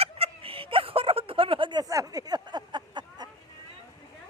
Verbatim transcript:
Kakurog-kurog sabi ko.